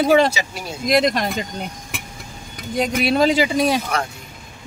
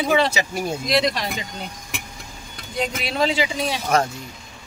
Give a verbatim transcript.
थोड़ा चटनी है, ये दिखाएं चटनी, ये ग्रीन वाली चटनी है। हाँ जी,